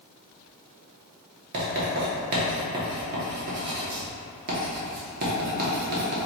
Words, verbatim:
(no speech)